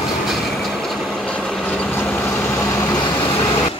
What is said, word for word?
(no speech)